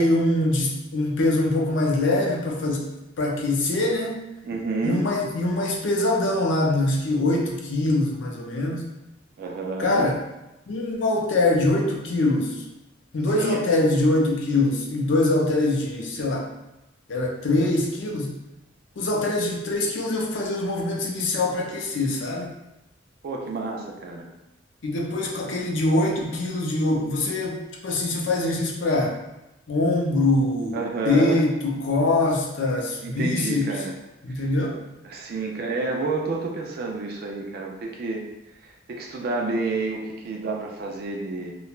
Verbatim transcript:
um, um peso um pouco mais leve para fazer, para aquecer, né? E Uhum. uma, e um mais pesadão lá, né? Acho que oito quilos, mais ou menos. Aham. Cara, um halter de oito quilos, com dois Sim. halteres de oito quilos e dois halteres de, sei lá, era três quilos. Os halteres de três quilos eu fazia os movimentos inicial para aquecer, sabe? Pô, que massa, cara. E depois com aquele de oito quilos de o- você, tipo assim, você faz exercício para ombro, Aham. peito, costas, Entendi, bíceps, cara. entendeu? Sim, cara. É, eu vou- eu tô, tô pensando isso aí, cara. Vou ter que, ter que estudar bem aí o que que dá pra fazer